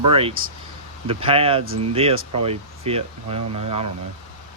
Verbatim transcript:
brakes. The pads and this probably fit, well, no, I don't know.